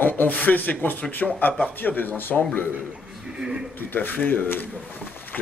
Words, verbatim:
on, on fait ces constructions à partir des ensembles euh, tout à fait... Euh,